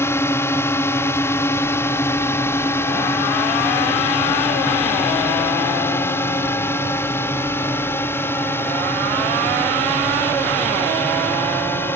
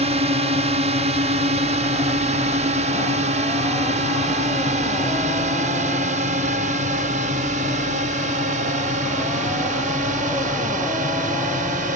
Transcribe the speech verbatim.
(no speech)